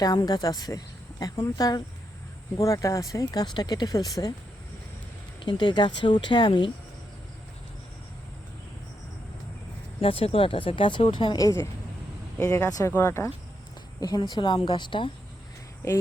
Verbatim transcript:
একটা আম গাছ আছে, এখন তার গোড়াটা আছে, গাছটা কেটে ফেলছে, কিন্তু এই গাছে উঠে আমি গাছের গোড়াটা আছে গাছে উঠে আমি এই যে এই যে গাছের গোড়াটা, এখানে ছিল আম গাছটা।